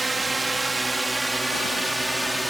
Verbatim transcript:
(no speech)